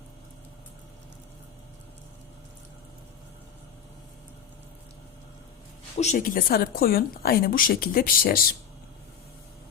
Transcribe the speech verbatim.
Bu şekilde sarıp koyun. Aynı bu şekilde pişer.